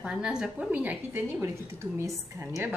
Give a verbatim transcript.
Panas dah pun minyak kita ni boleh kita tumiskan ya.